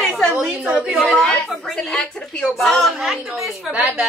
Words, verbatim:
It says lead to the P O box. Act to the P O box. Um, activist for